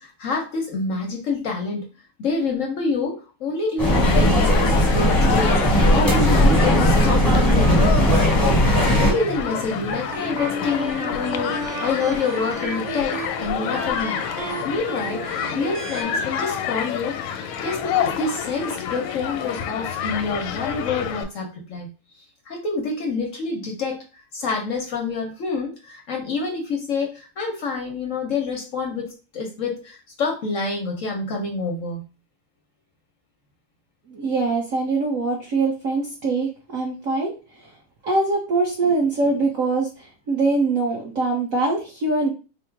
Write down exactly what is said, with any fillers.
have this magical talent. They remember you only during crisis or when things calm down a little. Maybe they'll message you like, hey bestie, uh, I heard your work in the tech, can you refer me? Meanwhile, real friends will just call you just because they sensed your tone was off in your one word WhatsApp reply. I think they can literally detect sadness from your hmm, and even if you say I'm fine, you know, they'll respond with with stop lying, okay, I'm coming over. Yes, and you know what real friends take? I'm fine as a personal insult because they know damn well you are